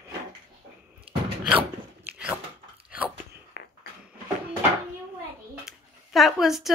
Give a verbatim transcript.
Are you ready? That was delicious.